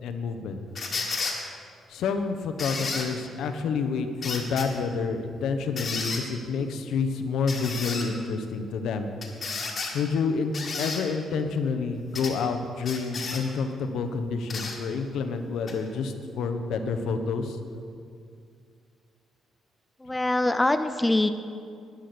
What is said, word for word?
and movement. Some photographers actually wait for bad weather intentionally because it makes streets more visually interesting to them. Would you in- ever intentionally go out during uncomfortable conditions or inclement weather just for better photos? Well, honestly,